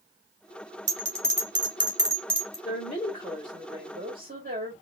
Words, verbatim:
There are many colors in the rainbow, so there are